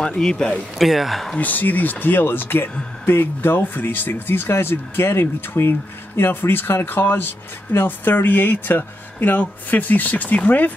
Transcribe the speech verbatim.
On eBay, yeah, you see these dealers getting big dough for these things. These guys are getting between, you know, for these kind of cars, you know, thirty-eight to, you know, fifty, sixty grand.